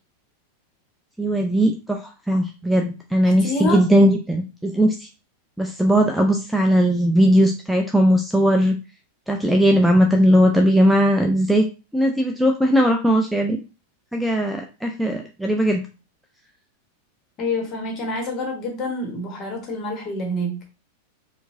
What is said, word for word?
سيوة دي تحفة بجد، أنا نفسي رحتيها؟ جدا جدا، لا نفسي. بس بقعد أبص على الفيديوز بتاعتهم والصور بتاعت الأجانب عامة، اللي هو طب يا جماعة ازاي الناس دي بتروح واحنا ما رحناش يعني؟ حاجة أخ- غريبة جدا. ايوه فهماكي، انا عايزه اجرب جدا بحيرات الملح اللي هناك.